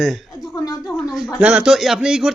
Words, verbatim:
না না তো আপনি এই